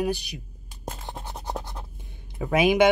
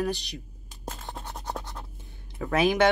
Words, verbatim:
Let's shoot. A rainbow